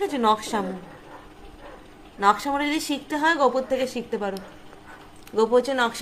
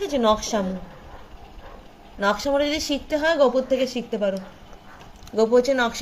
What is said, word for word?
ঠিক আছে, নকশামু। নকশামুটা যদি শিখতে হয় গোপুর থেকে শিখতে পারো। গোপু হচ্ছে নকশা